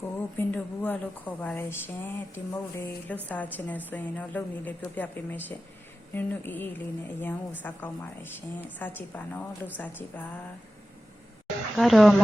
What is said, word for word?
ကိုပင်တူဘူးကလို့ခေါ်ပါတယ်ရှင်ဒီမုတ်လေးလှုပ်ရှားခြင်းနဲ့ဆိုရင်တော့လုံနေလေးပြောပြပေးမယ်ရှင်နုနုအီအီလေးနဲ့အရန်ကိုစားကောင်းပါတယ်ရှင်စားကြည့်ပါနော်လှုပ်ရှားကြည့်ပါကတော့